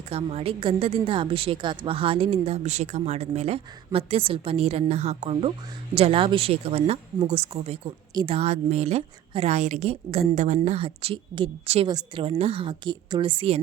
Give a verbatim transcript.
ಮಾಡಿ ಗಂಧದಿಂದ ಅಭಿಷೇಕ ಅಥವಾ ಹಾಲಿನಿಂದ ಅಭಿಷೇಕ ಮಾಡಿದ್ಮೇಲೆ ಮತ್ತೆ ಸ್ವಲ್ಪ ನೀರನ್ನು ಹಾಕ್ಕೊಂಡು ಜಲಾಭಿಷೇಕವನ್ನು ಮುಗಿಸ್ಕೋಬೇಕು. ಇದಾದ ಮೇಲೆ ರಾಯರಿಗೆ ಗಂಧವನ್ನು ಹಚ್ಚಿ ಗೆಜ್ಜೆ ವಸ್ತ್ರವನ್ನು ಹಾಕಿ ತುಳಸಿಯನ್ನು